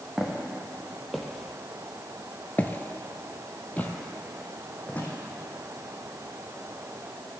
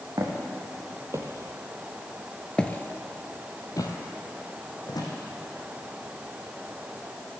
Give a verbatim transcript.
(no speech)